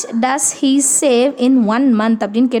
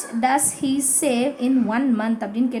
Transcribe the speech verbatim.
does he save in one month அப்படின்னு